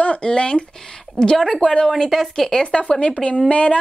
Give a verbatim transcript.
length. Yo recuerdo, bonitas, que esta fue mi primera